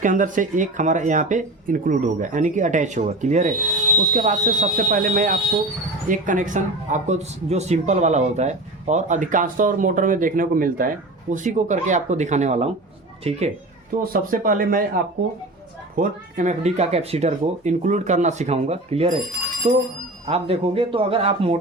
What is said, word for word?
के अंदर से एक हमारा यहाँ पे इंक्लूड होगा, यानी कि अटैच होगा। क्लियर है। उसके बाद से सबसे पहले मैं आपको एक कनेक्शन आपको जो सिंपल वाला होता है और अधिकांशतः और मोटर में देखने को मिलता है उसी को करके आपको दिखाने वाला हूँ। ठीक है। तो सबसे पहले मैं आपको फोर एम एफ डी का कैपेसिटर को इंक्लूड करना सिखाऊंगा। क्लियर है। तो आप देखोगे तो अगर आप मोटर